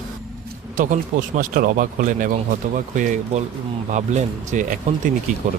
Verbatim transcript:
তখন পোস্টমাস্টার অবাক হলেন এবং হতবাক হয়ে বল ভাবলেন যে এখন তিনি কি করবেন।